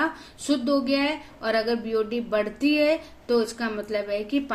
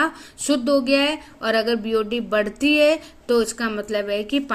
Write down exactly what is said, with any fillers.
शुद्ध हो गया है, और अगर बीओडी बढ़ती है तो इसका मतलब है कि